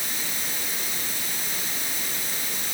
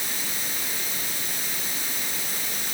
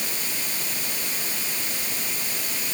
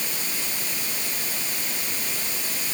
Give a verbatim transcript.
(no speech)